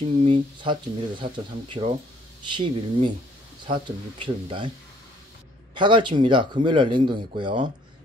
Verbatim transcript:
십 미 사 점 일에서 사 점 삼 킬로미터, 십일 미 사 점 육 킬로미터입니다. 팔갈치입니다. 금요일날 냉동했고요.